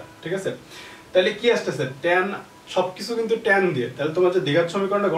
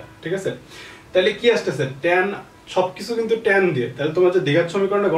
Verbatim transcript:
ঠিক আছে? তাহলে কি আসতেছে tan সবকিছু কিন্তু tan দিয়ে, তাহলে তোমার যে দ্বিঘাত সমীকরণটা